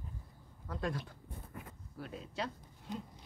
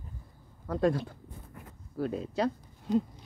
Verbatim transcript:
反対だった。グレちゃん